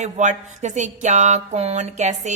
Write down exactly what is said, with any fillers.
what, जैसे क्या, कौन, कैसे,